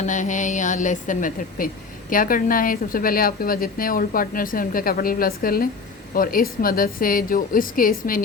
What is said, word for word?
है या less than method पे क्या करना है, सबसे पहले आपके पास जितने ओल्ड पार्टनर्स हैं उनका कैपिटल प्लस कर लें और इस मदद से जो इस केस में